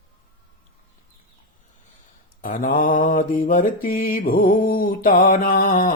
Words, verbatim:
अनादिवर्ती भूतानां